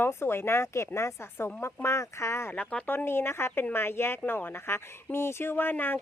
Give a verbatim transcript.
น้องสวยน่าเก็บน่าสะสมมากๆค่ะแล้วก็ต้นนี้นะคะเป็นไม้แยกหน่อนะคะมีชื่อว่านาง